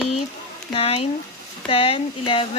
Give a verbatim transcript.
eight, nine, ten, eleven.